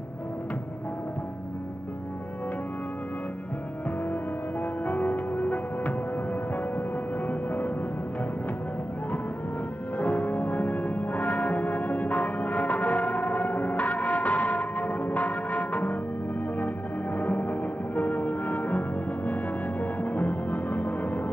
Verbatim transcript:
(no speech)